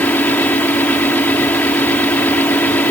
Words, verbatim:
(no speech)